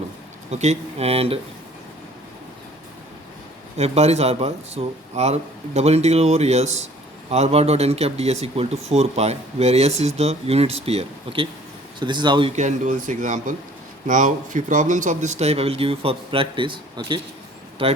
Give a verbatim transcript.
Okay, and f bar is r bar, so r double integral over s r bar dot n cap ds equal to four pi, where s is the unit sphere. Okay, so this is how you can do this example. Now few problems of this type I will give you for practice. Okay, try